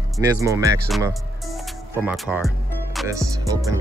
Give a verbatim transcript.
Nismo Maxima for my car. Let's open